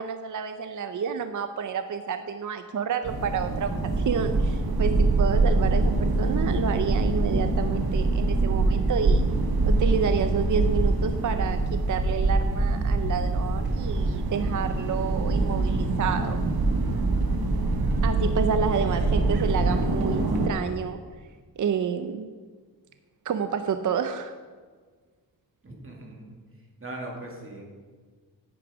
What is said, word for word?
Una sola vez en la vida, no me voy a poner a pensar de no, hay que ahorrarlo para otra ocasión. Pues si puedo salvar a esa persona, lo haría inmediatamente en ese momento y utilizaría esos diez minutos para quitarle el arma al ladrón y dejarlo inmovilizado. Así pues a las demás gente se le haga muy extraño eh, cómo pasó todo. No, no, pues sí.